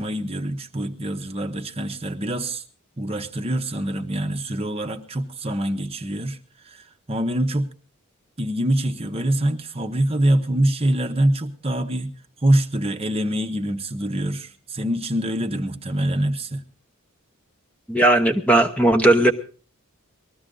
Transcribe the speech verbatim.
gidiyor. Üç boyutlu yazıcılarda çıkan işler biraz uğraştırıyor sanırım. Yani süre olarak çok zaman geçiriyor. Ama benim çok ilgimi çekiyor. Böyle sanki fabrikada yapılmış şeylerden çok daha bir hoş duruyor. El emeği gibimsi duruyor. Senin için de öyledir muhtemelen hepsi. Yani ben modelleri